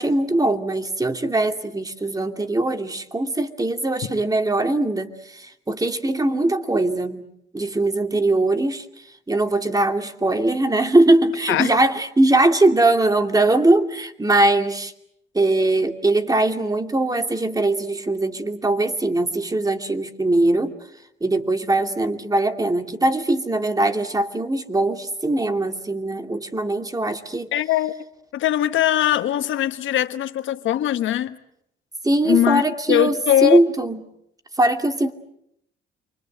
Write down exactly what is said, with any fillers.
achei muito bom, mas se eu tivesse visto os anteriores, com certeza eu acharia melhor ainda, porque explica muita coisa de filmes anteriores. Eu não vou te dar um spoiler, né? Ah, Já, já te dando, não dando, mas é, ele traz muito essas referências dos filmes antigos, então vê sim, assiste os antigos primeiro e depois vai ao cinema que vale a pena. Que tá difícil, na verdade, achar filmes bons de cinema, assim, né? Ultimamente eu acho que tá tendo muito lançamento direto nas plataformas, né? sim, Mas fora que eu eu tô. sinto, fora que eu sinto